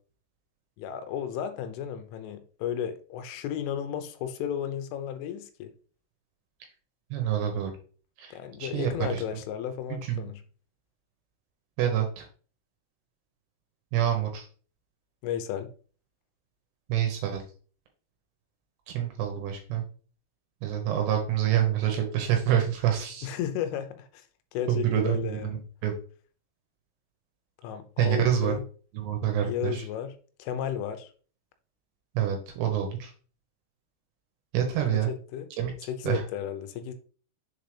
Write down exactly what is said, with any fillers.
Ya o zaten canım hani öyle aşırı inanılmaz sosyal olan insanlar değiliz ki. Yani o da doğru. Yani böyle Şey yakın yapar işte. arkadaşlarla falan Üçüm. kutlanır. Vedat, Yağmur, Veysel. Veysel. Kim kaldı başka? E zaten adı aklımıza gelmiyorsa çok da şey yapmıyoruz lazım. O Gerçekten büroda öyle ya. kullanılıyor. Tamam E, Yağız var. altı. Bizim ortak Yağız arkadaş. var. Kemal var. Evet, o da olur. Yeter Kaç ya. etti? Kemik sekiz kitle. etti herhalde. sekiz.